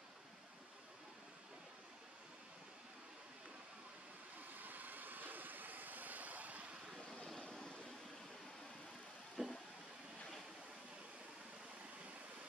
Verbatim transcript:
(no speech)